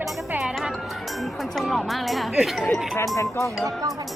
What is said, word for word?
เป็นร้านกาแฟนะคะคนชงหล่อมากเลยค่ะแทนแทนกล้องเนาะ